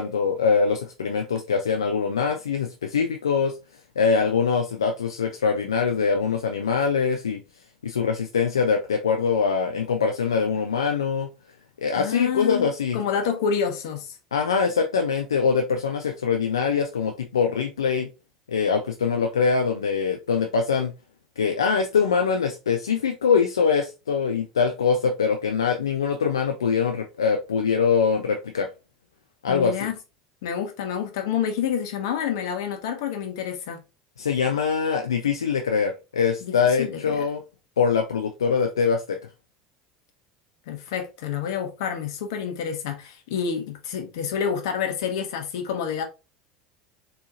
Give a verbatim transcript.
tanto eh, los experimentos que hacían algunos nazis específicos, eh, algunos datos extraordinarios de algunos animales y, y su resistencia de, de acuerdo a, en comparación a de un humano. Eh, así, ah, cosas así. Como datos curiosos. Ajá, exactamente. O de personas extraordinarias como tipo Ripley, eh, aunque usted no lo crea, donde, donde pasan que, ah, este humano en específico hizo esto y tal cosa, pero que na ningún otro humano pudieron, eh, pudieron replicar. Algo Mirá, así. Me gusta, me gusta. ¿Cómo me dijiste que se llamaba? Me la voy a anotar porque me interesa. Se llama Difícil de Creer. Está Difícil hecho de creer. por la productora de T V Azteca. Perfecto, lo voy a buscar, me súper interesa. ¿Y te suele gustar ver series así como de